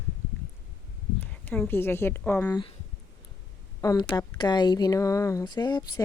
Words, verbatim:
ทางพี่ก็เฮ็ดออมออมตับไก่พี่น้องแซ่บ